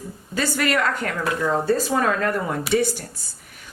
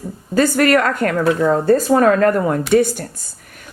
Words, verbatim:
This video, I can't remember, girl. This one or another one, distance.